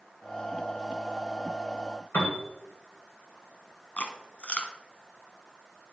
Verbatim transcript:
(no speech)